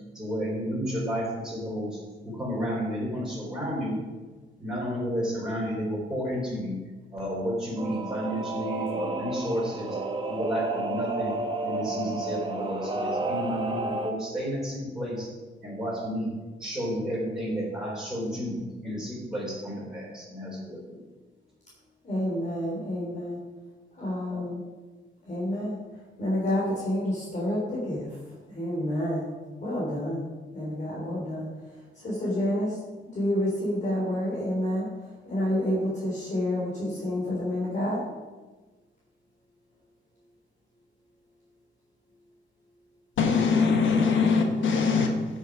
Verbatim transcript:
to where you lose your life to those who come around you. They want to surround you. Not only will they surround you, they will pour into you uh, what you need financially, uh, resources. You will lack for nothing in this season, saith the Lord. So just be my man, stay in that secret place and watch me show you everything that I showed you in the secret place to come to pass. And that's good. Amen. Amen. Um, amen. And God continue to stir up the gift. Amen. Well done. And God, well done. Sister Janice, do you receive that word? Amen. And are you able to share what you've seen for the man of God?